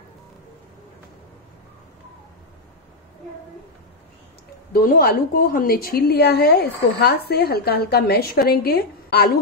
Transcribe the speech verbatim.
दोनों आलू को हमने छील लिया है। इसको हाथ से हल्का हल्का मैश करेंगे। आलू